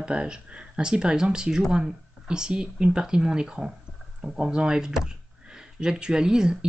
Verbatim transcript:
page. Ainsi, par exemple, si j'ouvre ici une partie de mon écran, donc en faisant F douze, j'actualise,